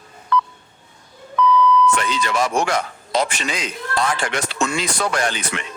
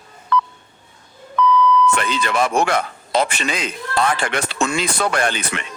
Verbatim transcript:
सही जवाब होगा ऑप्शन ए, आठ अगस्त उन्नीस सौ बयालीस में।